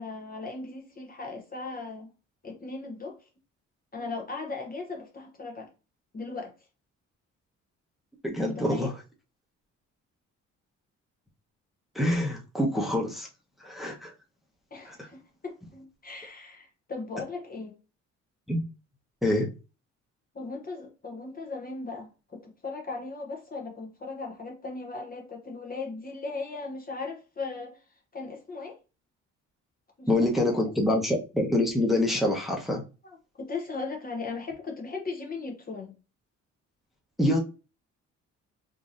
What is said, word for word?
فعلى ام بي سي ثري الحق الساعة اتنين الظهر. انا لو قاعدة اجازة بفتح اتفرج عليه دلوقتي. بجد والله كوكو خالص. طب بقولك ايه، ايه طب وانت طب وانت زمان بقى كنت بتتفرج عليه هو بس، ولا كنت بتتفرج على حاجات تانية بقى اللي هي بتاعت الولاد دي، اللي هي مش عارف آه، كان اسمه ايه، مش بقول لك انا فاكرة كان كنت اسمه. بعشق كرتون اسمه داني الشبح، عارفه؟ كنت لسه هقولك عليه، انا بحب كنت بحب جيمي نيوترون. يا